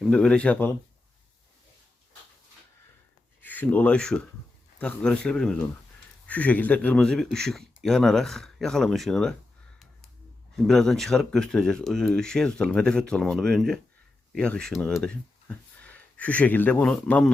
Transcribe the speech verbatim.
Şimdi öyle şey yapalım. Şimdi olay şu. Takı karıştırabilir miyiz onu? Şu şekilde kırmızı bir ışık yanarak yakalım ışığını da. Şimdi birazdan çıkarıp göstereceğiz. Şey tutalım, hedefe tutalım onu bir önce. Yak ışığını kardeşim. Şu şekilde bunu namlu